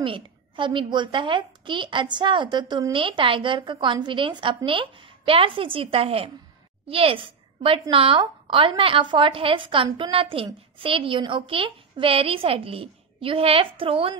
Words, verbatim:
Hermit hermit बोलता है कि अच्छा तो तुमने टाइगर का कॉन्फिडेंस अपने प्यार से जीता है। Yes but now all my effort has come to nothing, said यून okay very sadly. You have thrown